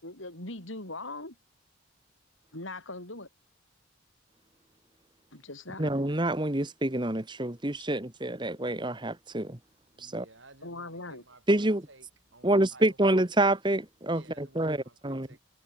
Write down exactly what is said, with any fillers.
be do wrong. I'm not gonna do it. I'm just not. No, not when you're speaking on the truth. You shouldn't feel that way or have to. So, yeah, I just want to get my did you take on want to speak on the topic? Okay, yeah, go ahead, Tony.